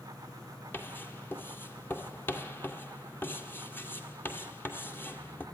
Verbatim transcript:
(no speech)